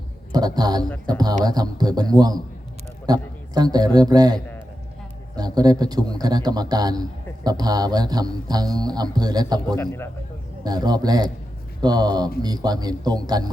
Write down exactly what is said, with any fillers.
ประธานสภาวัฒนธรรมอำเภอบ้านม่วงกับตั้งแต่เริ่มแรกนะก็ได้ประชุมคณะกรรมการสภาวัฒนธรรมทั้งอำเภอและตำบลนะรอบแรกก็มีความเห็นตรงกัน